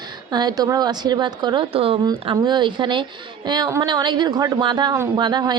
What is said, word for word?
তোমরাও আশীর্বাদ করো। তো আমিও এখানে মানে অনেক দিন ঘট বাঁধা বাঁধা হয়